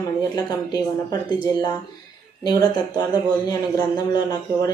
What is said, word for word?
మణిగట్ల committee Wanaparthy జిల్లా నిగూఢ తత్వార్థ బోధిని అనే గ్రంథంలో నాకు ఇవ్వబడిన